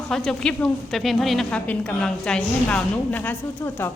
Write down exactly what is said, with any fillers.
ขอจบคลิปลงแต่เพียงเท่านี้นะคะเป็นกำลังใจให้บ่าวนุนะคะสู้ๆต่อ